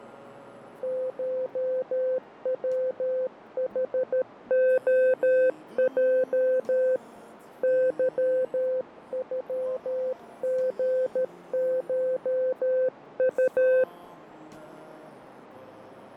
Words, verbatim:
(no speech)